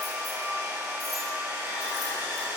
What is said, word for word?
(no speech)